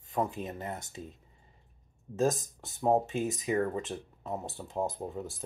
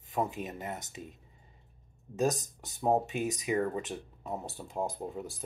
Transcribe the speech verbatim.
funky and nasty. This small piece here, which is almost impossible for this